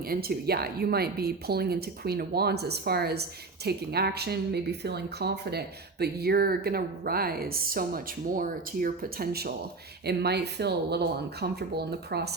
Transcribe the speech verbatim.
into. Yeah, you might be pulling into Queen of Wands as far as taking action, maybe feeling confident, but you're gonna rise so much more to your potential. It might feel a little uncomfortable in the process